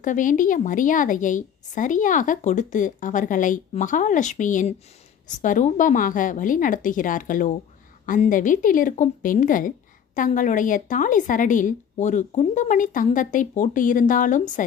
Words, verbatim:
வேண்டிய மரியாதையை சரியாக கொடுத்து அவர்களை மகாலட்சுமியின் ஸ்வரூபமாக வழிநடத்துகிறார்களோ அந்த வீட்டில் இருக்கும் பெண்கள் தங்களுடைய தாலி சரடில் ஒரு குண்டுமணி தங்கத்தை போட்டு இருந்தாலும் சரி,